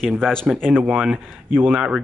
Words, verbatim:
the investment into one. You will not regret